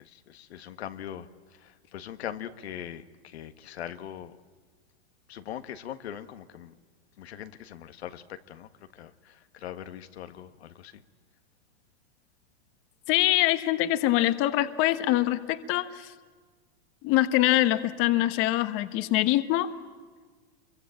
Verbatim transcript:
Es, es- es un cambio, pues un cambio que, que quizá algo, supongo que, supongo que ven como que mucha gente que se molestó al respecto, ¿no? Creo que creo haber visto algo, algo así. Sí, hay gente que se molestó al, respues- al respecto, más que nada de los que están allegados al kirchnerismo.